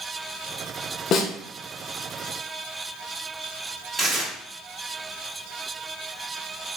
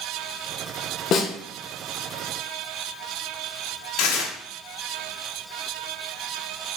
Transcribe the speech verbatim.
(no speech)